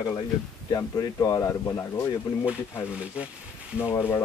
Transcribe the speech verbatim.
लागि यो टेम्परेरी टहराहरू बनाएको हो यो पनि मोडिफाई हुँदैछ नगरबाट